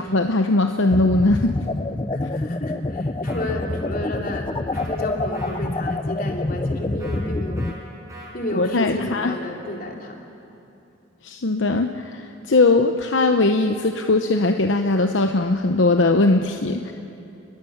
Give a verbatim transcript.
和他这么愤怒呢？除了除了让他交朋友被砸了鸡蛋以外，其实并并没有事情般的对待他。是的，就他唯一一次出去还给大家都造成了很多的问题。